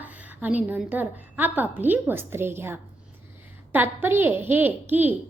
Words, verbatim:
आणि नंतर आपापली वस्त्रे घ्या. तात्पर्य हे की